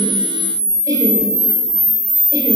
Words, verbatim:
(no speech)